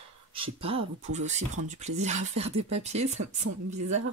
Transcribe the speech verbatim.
Je sais pas, vous pouvez aussi prendre du plaisir à faire des papiers, ça me semble bizarre.